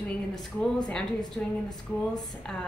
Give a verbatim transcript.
doing in the schools, Andrea's doing in the schools. Uh,